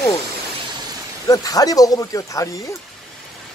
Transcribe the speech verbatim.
일단 다리 먹어볼게요. 다리.